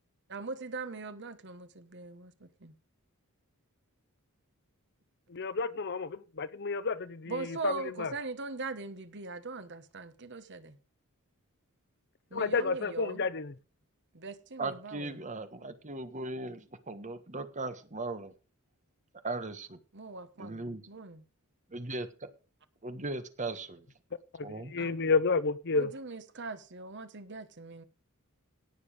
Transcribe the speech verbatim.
àmọ́ ti dá Mayor Black lọ mo ti gbé Master King. Mayor Black náà mọ̀ pé tí Mayor Black ti di family man. Kò sẹ́ni tó ń jáde ní bíbí I don't understand kí ló ṣẹlẹ̀. Wọ́n jẹ́ ìgbà sẹ́ni fóun jáde ni. Bestie mi báwo. Akí gbogbo doctors báwo R S O. Mo wà pa ojú ẹ̀ scarce. Ojú mi scarce o wọ́n ti get mi.